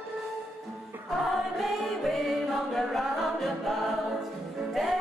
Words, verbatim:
I may win on the roundabout.